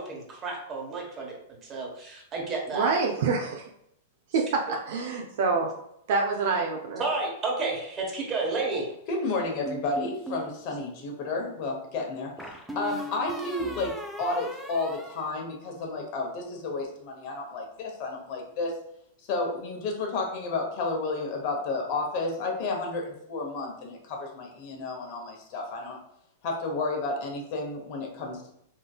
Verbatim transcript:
fucking crap on my credit card, so I get that. Right. Yeah. So that was an eye-opener. All right, okay, let's keep going. Lainey. Good morning, everybody, from sunny Jupiter. Well, getting there. Um, I do, like, audits all the time because I'm like, oh, this is a waste of money. I don't like this. I don't like this. So you just were talking about Keller Williams, about the office. I pay one hundred four dollars a month, and it covers my E and O and all my stuff. I don't have to worry about anything when it comes